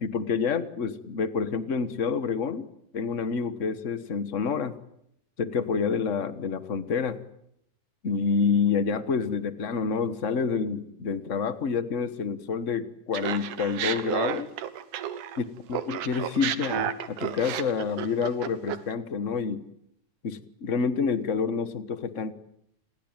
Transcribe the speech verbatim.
Y porque allá, pues, ve, por ejemplo, en Ciudad Obregón, tengo un amigo que es, es en Sonora, cerca por allá de la, de la frontera. Y allá, pues, de, de plano, ¿no? Sales del, del trabajo y ya tienes el sol de cuarenta y dos grados. Y no quieres irte a, a tu casa a abrir algo refrescante, ¿no? Y pues realmente en el calor no se antoja tanto.